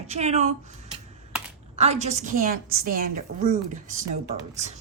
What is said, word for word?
channel. I just can't stand rude snowbirds.